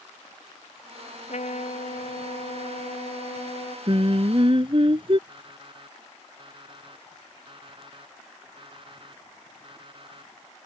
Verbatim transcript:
Mm-hmm.